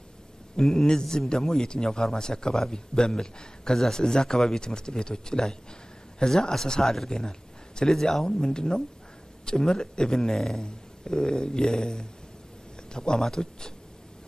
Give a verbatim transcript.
ንዝም ደግሞ የትኛው ፋርማሲ አካባቢ በሚል ከዛ እዛ አካባቢ ትምህርት ቤቶች ላይ እዛ አሰሳ አድርገናል ስለዚህ አሁን ምንድነው ጭምር ኢቭን የተቋማቶች